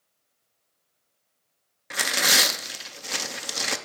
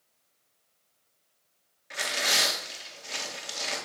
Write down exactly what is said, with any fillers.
(no speech)